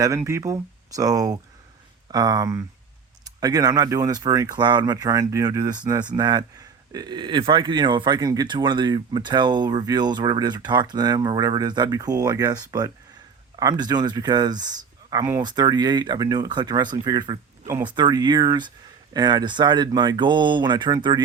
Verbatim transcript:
seven people. So, um, again, I'm not doing this for any clout. I'm not trying to, you know, do this and this and that. If I could, you know, if I can get to one of the Mattel reveals or whatever it is, or talk to them or whatever it is, that'd be cool, I guess. But I'm just doing this because I'm almost thirty-eight. I've been doing collecting wrestling figures for almost thirty years. And I decided my goal when I turned thirty-eight